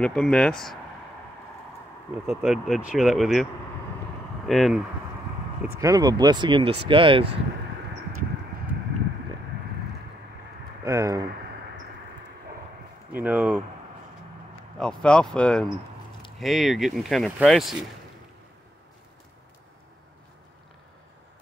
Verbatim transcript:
up a mess. I thought I'd, I'd share that with you, and it's kind of a blessing in disguise. Um, you know, alfalfa and hay are getting kind of pricey.